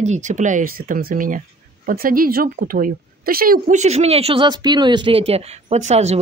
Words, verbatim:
Цепляешься там за меня. Подсадить жопку твою. Ты еще и укусишь меня еще за спину, если я тебя подсаживаю.